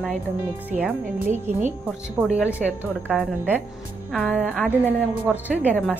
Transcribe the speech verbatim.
നന്നായിട്ടൊന്ന് മിക്സ് ചെയ്യാം. ഇതിലേക്ക് ഇനി കുറച്ച് പൊടികൾ ചേർത്ത് കൊടുക്കാനുണ്ട്. ആദ്യം തന്നെ നമുക്ക് കുറച്ച് ഗരം മസാല